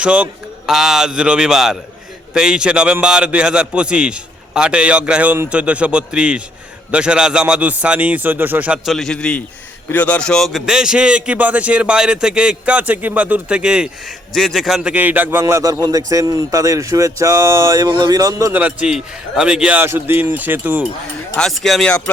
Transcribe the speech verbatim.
দর্শক, আজ রবিবার তেইশে নভেম্বর দুই হাজার পঁচিশ আটই অগ্রহায়ণ চোদ্দোশো বত্রিশ দশরা জামাদুসানি চোদ্দোশো সাতচল্লিশ হিজরি। প্রিয় দর্শক, দেশে কিংবা দেশের বাইরে থেকে, কাছে কিংবা দূর থেকে যে যেখান থেকে এই ডাক বাংলা দর্পণ দেখছেন তাদের শুভেচ্ছা এবং অভিনন্দন জানাচ্ছি। আমি গিয়াসউদ্দিন সেতু। আজকে আমি আপনার